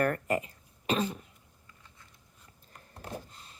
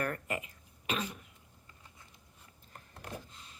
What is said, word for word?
A.